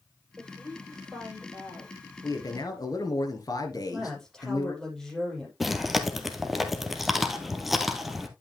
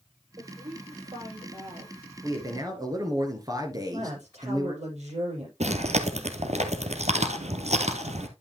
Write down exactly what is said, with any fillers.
If we could find out. We had been out a little more than five days. Wow, it's towered we were... luxuriant.